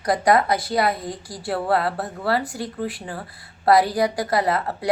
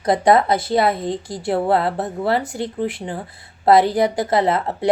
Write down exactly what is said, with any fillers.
कथा अशी आहे की जेव्हा भगवान श्रीकृष्ण पारिजातकाला आपल्या